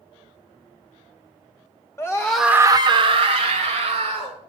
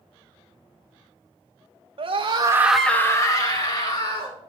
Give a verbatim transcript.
(no speech)